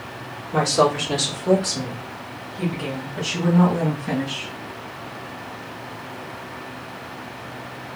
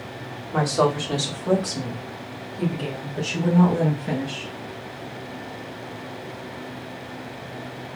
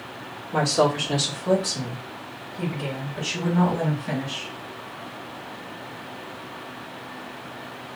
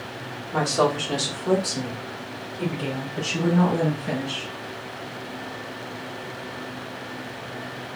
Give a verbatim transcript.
My selfishness afflicts me, he began, but she would not let him finish.